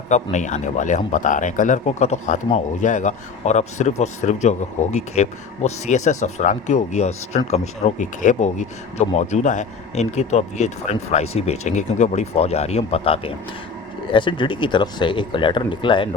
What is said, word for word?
Cup नहीं आने वाले, हम बता रहे हैं। कलर कोड का तो खात्मा हो जाएगा और अब सिर्फ और सिर्फ जो होगी खेप वो सी एस एस अफसरान की होगी और असिस्टेंट कमिश्नरों की खेप होगी जो मौजूदा हैं। इनकी तो अब ये फ्रेंच फ्राइज ही बेचेंगे क्योंकि बड़ी फौज आ रही है, हम बताते हैं। एस एन डी डी की तरफ से एक लेटर निकला है